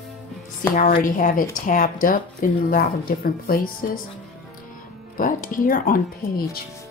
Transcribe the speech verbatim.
See, I already have it tabbed up in a lot of different places. But here on page